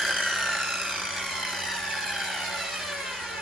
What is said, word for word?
(no speech)